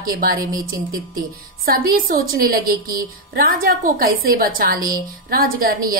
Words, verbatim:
के बारे में चिंतित थे। सभी सोचने लगे कि राजा को कैसे बचा लें। राजगार ने